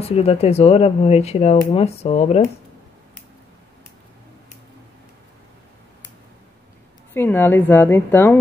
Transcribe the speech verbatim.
Com o auxílio da tesoura, vou retirar algumas sobras. Finalizado, então,